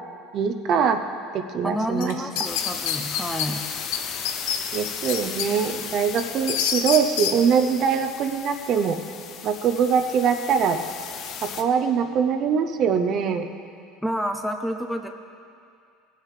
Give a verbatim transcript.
いいかって気がし学べましますた。よ、多分。はい。ですよね。大学、指導士、同じ大学になっても、学部が違ったら、関わりなくなりますよね。まあ、サークルとかで